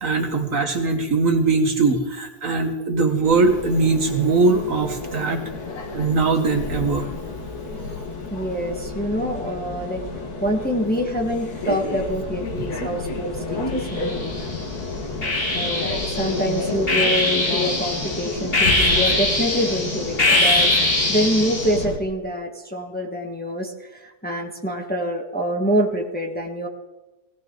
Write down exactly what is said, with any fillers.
and compassionate human beings too. And the world needs more of that now than ever. Yes, you know, uh, like one thing we haven't talked about yet is how sports teaches memory. Uh, sometimes you go into a competition thinking you are definitely going to win, but then you face a team that's stronger than yours and smarter or more prepared than you.